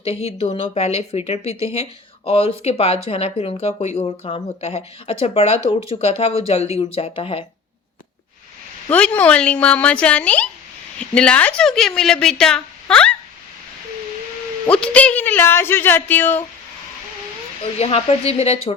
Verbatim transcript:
ही दोनों पहले फिल्टर पीते हैं और उसके बाद जो है ना फिर उनका कोई और काम होता है। अच्छा, बड़ा तो उठ चुका था, वो जल्दी उठ जाता है। गुड मॉर्निंग मामा जानी, नाराज हो गए मेरा बेटा? हाँ, उठते ही नाराज हो जाती हो। और यहाँ पर जी मेरा छोटा